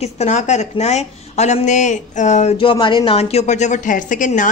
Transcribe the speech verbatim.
किस तरह का रखना है। और हमने जो हमारे नान के ऊपर जब वो ठहर सके, नान